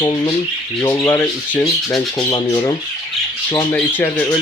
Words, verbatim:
solunum yolları için ben kullanıyorum. Şu anda içeride öyle